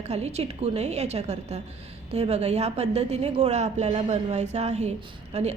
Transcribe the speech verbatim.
खाली चिटकू नये याच्याकरता. तर हे बघा ह्या पद्धतीने गोळा आपल्याला बनवायचा आहे आणि